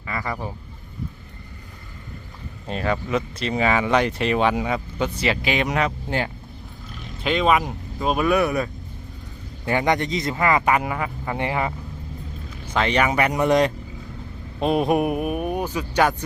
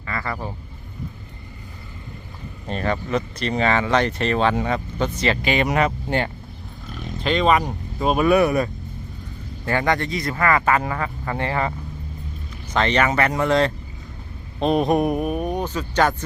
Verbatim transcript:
อ่าครับผมนี่ครับรถทีมงานไล่เทวันครับรถเสียเกมนะครับเนี่ยเทวันตัวเบลเลอร์เลยเนี่ยน่าจะยี่สิบห้าตันนะฮะคันนี้ฮะใส่ยางแบนมาเลยโอ้โหสุดจัด